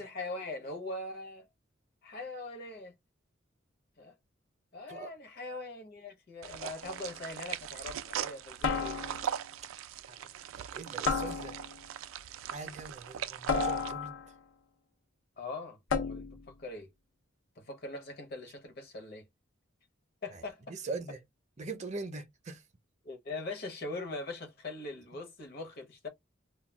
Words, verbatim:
الحيوان هو حيوانات. ها؟ اه يعني حيوان يا اخي، ما هتفضل اسهلها لك هتعرفها. ايه ده السؤال ده؟ حاجة اه انت بتفكر ايه؟ تفكر نفسك انت اللي شاطر بس ولا ايه؟ ايه السؤال ده؟ ده جبته منين ده؟ يا باشا الشاورما يا باشا تخلي البص المخ تشتغل.